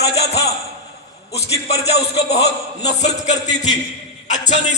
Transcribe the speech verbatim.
राजा था, उसकी प्रजा उसको बहुत नफरत करती थी, अच्छा नहीं